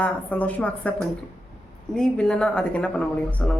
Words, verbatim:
சந்தோஷமாக அக்செப்ட் பண்ணிக்கும். நீ இல்லைன்னா அதுக்கு என்ன பண்ண முடியும் சொல்லுங்கள்.